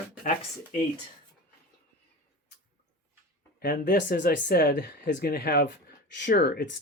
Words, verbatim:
X eight. And this, as I said, is going to have, sure, it's